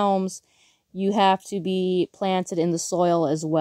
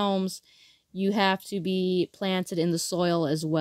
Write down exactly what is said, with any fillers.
you have to be planted in the soil as well.